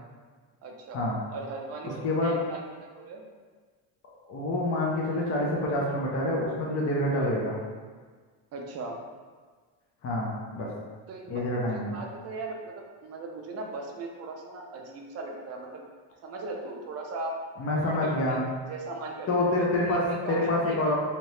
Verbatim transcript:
अच्छा। हाँ। और हल्द्वानी से उसके कितना बाद कितना कितना दूर है? वो मान के चलो चालीस से पचास किलोमीटर है, उसमें तुझे डेढ़ घंटा लगेगा। अच्छा। हाँ बस, तो एक ये बात तेरा मुझे एक टाइम है। बात बता यार, मतलब मतलब मुझे ना बस में थोड़ा सा ना अजीब सा लगता है, मतलब समझ रहे तू, थोड़ा सा मैं समझ गया। अनकंफर्टेबल जैसा मन करता तो है, तेरे तो तेरे कोई पास एक तेरे ऑप्शन पास है एक क्या? और